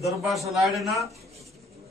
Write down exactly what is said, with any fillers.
ధర్మభాషలాడిన